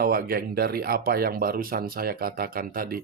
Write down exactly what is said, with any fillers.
bahwa geng dari apa yang barusan saya katakan tadi,